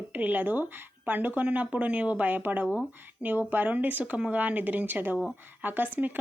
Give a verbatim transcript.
త్రిల్లదు. పండుకొనున్నప్పుడు నీవు భయపడవు, నీవు పరుండి సుఖముగా నిద్రించదవు. ఆకస్మిక